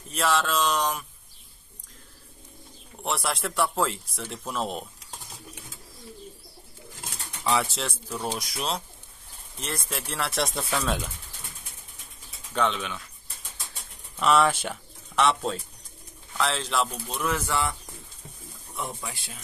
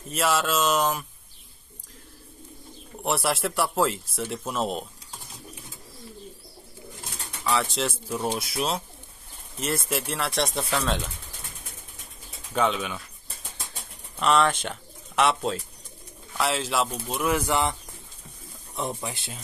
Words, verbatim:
Iar uh, o să aștept apoi să depună ouă. Acest roșu este din această femelă galbenă. Așa. Apoi, aici la buburuza, opa, așa.